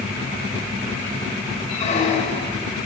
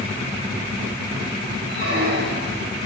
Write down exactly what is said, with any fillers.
(no speech)